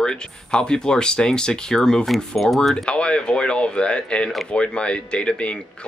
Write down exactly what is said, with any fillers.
how people are staying secure moving forward, how I avoid all of that and avoid my data being collected